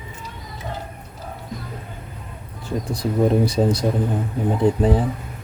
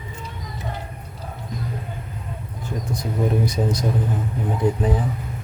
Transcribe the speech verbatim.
So ito siguro yung sensor na may maliit na yan.